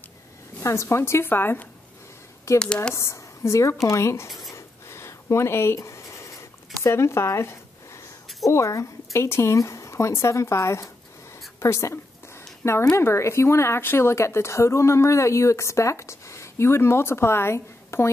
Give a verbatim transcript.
times zero point two five gives us zero point one eight seven five, or eighteen point seven five percent. Now remember, if you want to actually look at the total number that you expect, you would multiply